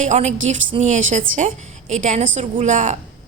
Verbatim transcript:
অনেক গিফটস নিয়ে এসেছে। এই ডাইনোসরগুলা